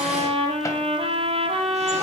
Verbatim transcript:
(no speech)